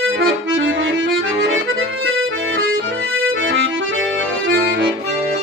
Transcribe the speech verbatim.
(no speech)